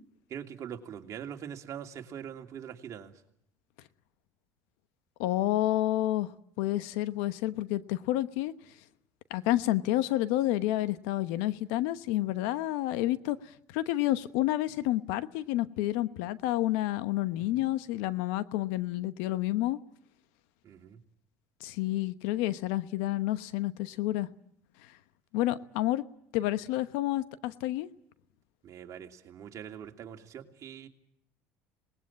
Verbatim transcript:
Creo que con los colombianos y los venezolanos se fueron un poquito las gitanas. Oh, puede ser, puede ser, porque te juro que acá en Santiago sobre todo debería haber estado lleno de gitanas y en verdad he visto, creo que vimos una vez en un parque que nos pidieron plata a una, unos niños y la mamá como que les dio lo mismo. Ujú. Sí, creo que esas eran gitanas, no sé, no estoy segura. Bueno, amor, ¿te parece lo dejamos hasta, hasta aquí? Me parece. Muchas gracias por esta conversación y